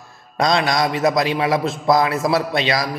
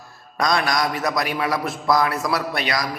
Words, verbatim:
नानाविध परिमल पुष्पाणि समर्पयामि।